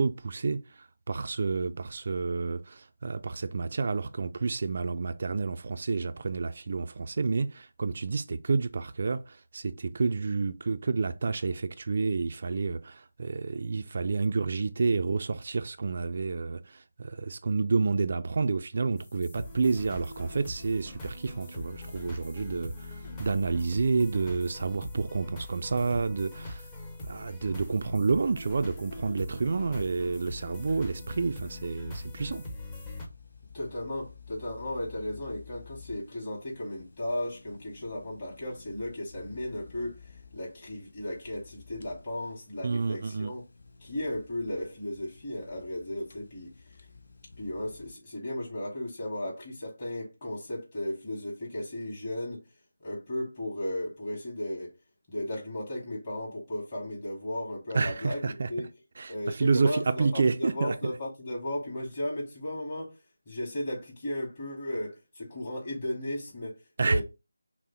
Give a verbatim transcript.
repoussés par ce, par ce, euh, par cette matière, alors qu'en plus c'est ma langue maternelle en français et j'apprenais la philo en français, mais comme tu dis, c'était que du par cœur, c'était que du, que, que de la tâche à effectuer et il fallait, euh, euh, il fallait ingurgiter et ressortir ce qu'on avait, euh, euh, ce qu'on nous demandait d'apprendre et au final on ne trouvait pas de plaisir, alors qu'en fait c'est super kiffant, tu vois, je trouve aujourd'hui de, d'analyser, de savoir pourquoi on pense comme ça, de De, de comprendre le monde, tu vois, de comprendre l'être humain et le cerveau, l'esprit, enfin c'est, c'est puissant. Totalement, totalement, ouais, t'as raison. Et quand, quand c'est présenté comme une tâche, comme quelque chose à prendre par cœur, c'est là que ça mène un peu la, cri- la créativité de la pensée, de la réflexion, mmh, mmh. qui est un peu la philosophie, à, à vrai dire, tu sais, puis... Puis ouais, c'est, c'est bien, moi je me rappelle aussi avoir appris certains concepts euh, philosophiques assez jeunes, un peu pour, euh, pour essayer de... De, d'argumenter avec mes parents pour pas faire mes devoirs un peu à la blague. Euh, la philosophie appliquée. Tu dois faire tes devoirs, puis moi je dis, ah, mais tu vois, maman, j'essaie d'appliquer un peu euh, ce courant hédonisme. Euh,